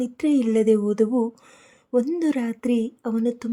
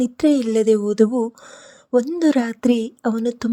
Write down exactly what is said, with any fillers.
ನಿದ್ರೆ ಇಲ್ಲದೆ ಹೋದವು. ಒಂದು ರಾತ್ರಿ ಅವನು ತುಂಬ